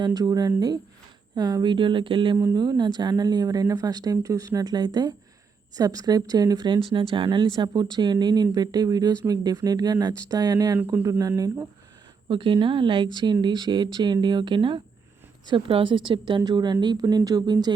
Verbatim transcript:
చూడండి. వీడియోలోకి వెళ్ళే ముందు నా ఛానల్ని ఎవరైనా ఫస్ట్ టైం చూసినట్లయితే సబ్స్క్రైబ్ చేయండి ఫ్రెండ్స్. నా ఛానల్ని సపోర్ట్ చేయండి. నేను పెట్టే వీడియోస్ మీకు డెఫినెట్గా నచ్చుతాయని అనుకుంటున్నాను నేను. ఓకేనా, లైక్ చేయండి, షేర్ చేయండి. ఓకేనా, సో ప్రాసెస్ చెప్తాను చూడండి. ఇప్పుడు నేను చూపించే